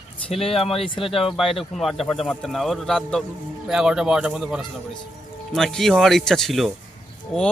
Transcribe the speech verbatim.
ছেলে আমার এই ছেলেটা বাইরে কোনো আড্ডা ফাড্ডা মারতেন না, ওর রাত এগারোটা বারোটা পর্যন্ত পড়াশোনা করেছে। মানে কি হওয়ার ইচ্ছা ছিল ও?